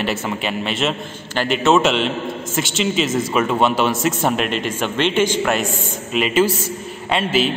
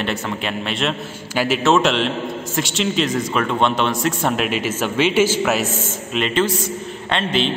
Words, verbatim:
index we can measure, and the total sixteen K is equal to one thousand six hundred. It is the weightage price relatives, and the